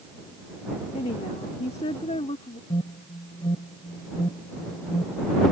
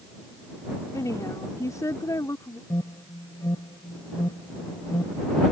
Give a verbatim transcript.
Anyhow, he said that I look